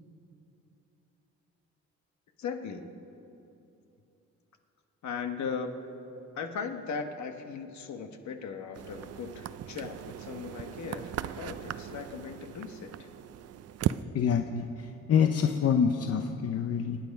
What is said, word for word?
Exactly. And uh, I find that I feel so much better after a good chat with someone I care about. It's like a mental reset. Exactly. It's a form of self care, really.